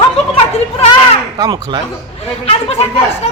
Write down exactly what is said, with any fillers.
Kamu ke Madrid pura. Kamu kelan.